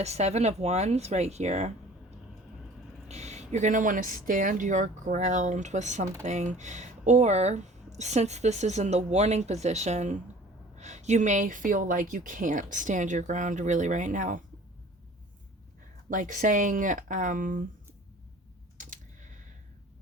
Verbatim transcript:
the Seven of Wands right here. You're going to want to stand your ground with something. Or, since this is in the warning position, you may feel like you can't stand your ground really right now. Like saying, um,